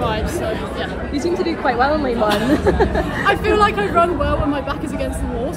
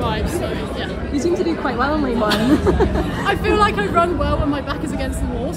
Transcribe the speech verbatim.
Right, so yeah. You seem to do quite well on lane one. I feel like I run well when my back is against the wall.